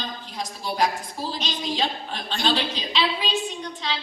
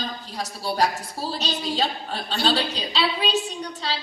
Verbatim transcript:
He has to go back to school and, and just be, yep, another kid. Every single time